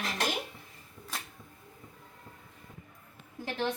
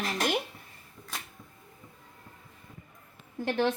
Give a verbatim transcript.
అండి. ఇంకా దోశ